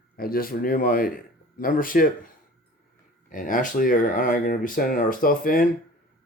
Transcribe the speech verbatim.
I just renewed my membership, and Ashley and I are going to be sending our stuff in.